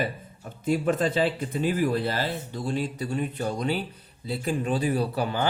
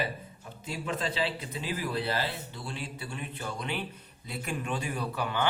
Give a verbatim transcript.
अब तीव्रता चाहे कितनी भी हो जाए, दुगुनी तिगुनी चौगुनी, लेकिन विरोधी विभव का मान